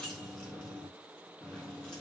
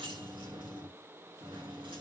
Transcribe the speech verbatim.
(no speech)